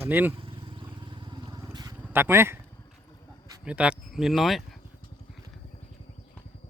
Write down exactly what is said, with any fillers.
ปลานิลตักไหมไม่ตักนิดน้อย